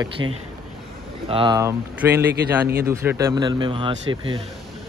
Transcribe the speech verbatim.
रखें। ट्रेन लेके जानी है दूसरे टर्मिनल में, वहाँ से फिर